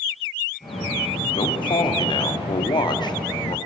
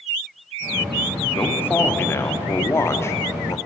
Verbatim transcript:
Don't follow me now, or watch, or